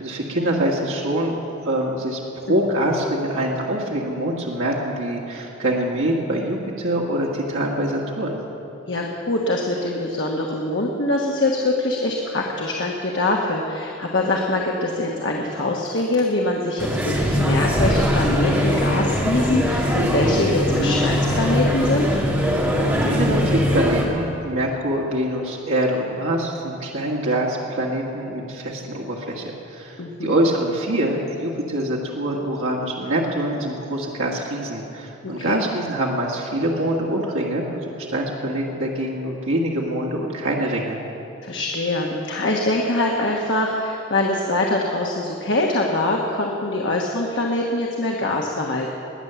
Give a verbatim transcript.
Also für Kinder heißt es schon, ähm, sich pro Gasring einen Auflegemond zu merken wie Ganymed bei Jupiter oder Titan bei Saturn. Ja gut, das mit den besonderen Monden, das ist jetzt wirklich echt praktisch. Danke dir dafür. Aber sag mal, gibt es jetzt eine Faustregel, wie man sich jetzt wirklich merkt, welche Planeten Gas giesen und welche jetzt Gesteinsplaneten sind? Die Planeten Merkur, Venus, Erde und Mars sind Kleinglasplaneten mit festen Oberfläche. Die Mhm. äußeren vier, Jupiter, Saturn, Uranus und Neptun, sind große Gasriesen. Und Okay. Gasriesen haben meist viele Monde und Ringe, also Gesteinsplaneten dagegen nur wenige Monde und keine Ringe. Verstehe. Ja, ich denke halt einfach, weil es weiter draußen so kälter war, konnten die äußeren Planeten jetzt mehr Gas behalten.